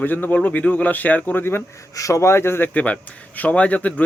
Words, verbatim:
ওই জন্য বলবো ভিডিওগুলো শেয়ার করে দিবেন, সবাই যাতে দেখতে পায়, সবাই যাতে